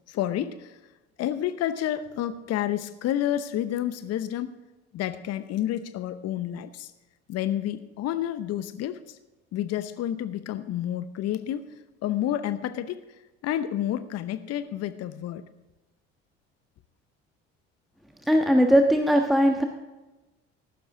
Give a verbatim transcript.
For it, every culture uh, carries colors, rhythms, wisdom that can enrich our own lives. When we honor those gifts, we're just going to become more creative, or more empathetic, and more connected with the world. And another thing I find